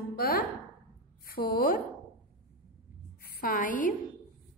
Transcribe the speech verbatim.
number four, five,